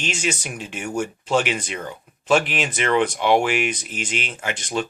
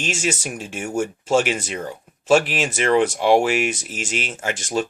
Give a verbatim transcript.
easiest thing to do would plug in zero. Plugging in zero is always easy. I just look